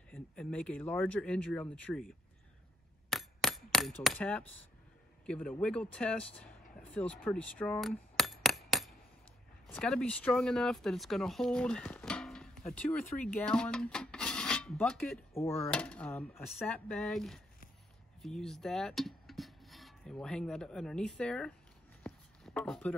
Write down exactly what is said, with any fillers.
and, and make a larger injury on the tree. Gentle taps, give it a wiggle test. That feels pretty strong. It's got to be strong enough that it's going to hold a two or three gallon bucket or um, a sap bag. If you use that, and we'll hang that underneath there. We'll put our